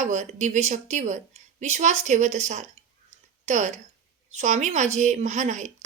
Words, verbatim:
वर दिव्यशक्तीवर विश्वास ठेवत असाल तर स्वामी माझे महान आहेत.